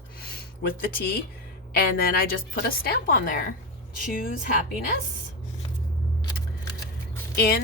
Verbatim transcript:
with the T, and then I just put a stamp on there. Choose happiness. In